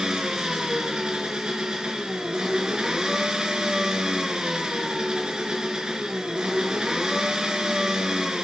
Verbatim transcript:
(no speech)